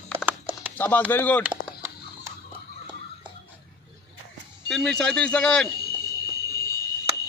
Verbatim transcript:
शाबाश, very good. तीन minute सैंतीस सेकंड।